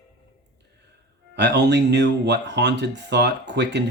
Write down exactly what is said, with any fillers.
I only knew what haunted thought quickened